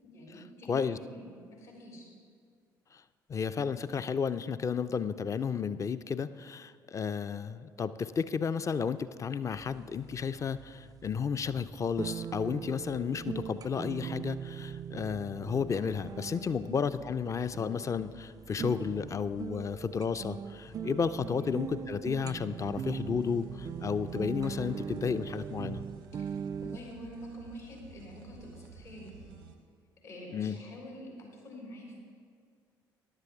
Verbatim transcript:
كويس. هي فعلًا فكرة حلوة إن إحنا كده نفضل متابعينهم من بعيد كده. آآ، طب تفتكري بقى مثلًا لو أنتِ بتتعاملي مع حد أنتِ شايفة إن هو مش شبهِك خالص، أو أنتِ مثلًا مش متقبلة أي حاجة آآ، هو بيعملها، بس أنتِ مُجبرة تتعاملي معاه سواء مثلًا في شغل أو في دراسة، إيه بقى الخطوات اللي ممكن تاخديها عشان تعرفي حدوده، أو تبيني مثلًا إن أنتِ بتتضايقي من حاجات معينة؟ إمم.